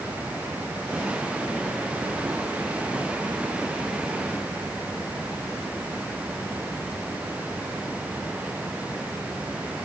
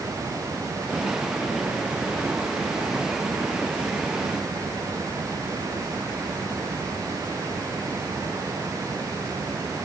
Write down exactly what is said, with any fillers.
(no speech)